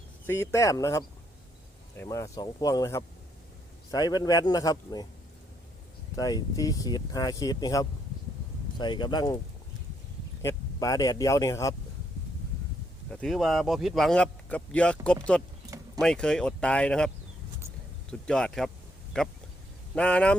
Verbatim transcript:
สี่แต้มนะครับใส่มาสองพวงนะครับใส่แว่นๆนะครับนี่ใส่ที่ขีดหาขีดนี่ครับใส่กำลังเห็ดปลาแดดเดียวนี่ครับก็ถือว่าบ่ผิดหวังครับกับเหยื่อกบสดไม่เคยอดตายนะครับสุดยอดครับกับหน้าน้ำ